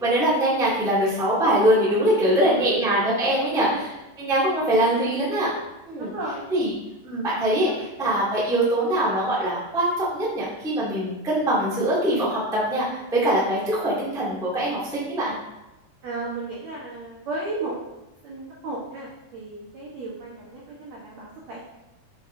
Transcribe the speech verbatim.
Và nếu làm nhanh nhạc thì làm được sáu bài luôn thì đúng là, kiểu, rất là nhẹ nhàng cho các em ấy nhỉ? Nghe nhạc không cần phải làm gì nữa á. Đúng Ừm, rồi. thì, ừm, bạn thấy ấy là cái yếu tố nào nó, gọi là, quan trọng nhất nhỉ? Khi mà mình cân bằng giữa kỳ vọng học tập nha, với cả là cái sức khỏe tinh thần của các em học sinh ấy bạn? À, mình nghĩ là với một học sinh cấp một ha, thì cái điều quan trọng nhất đó chính là đảm bảo sức khỏe.